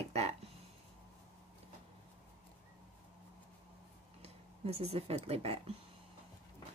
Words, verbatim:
like that. This is the fiddly bit.